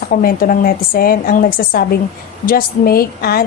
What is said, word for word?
Sa komento ng netizen ang nagsasabing just make an